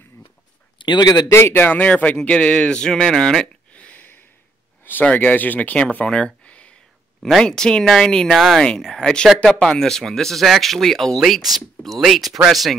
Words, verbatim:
You look at the date down there, if I can get it, zoom in on it. Sorry guys, using a camera phone here. nineteen ninety-nine. I checked up on this one. This is actually a late, late pressing.